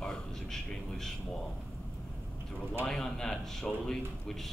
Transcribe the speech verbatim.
is extremely small. To rely on that solely, which